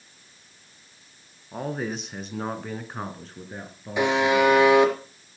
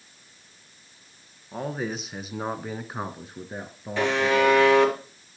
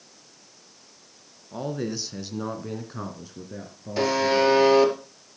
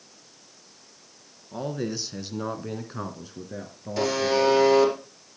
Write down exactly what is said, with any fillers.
All this has not been accomplished without thought and